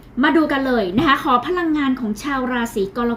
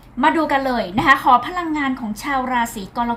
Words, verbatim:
มาดูกันเลยนะคะขอพลังงานของชาวราศีกร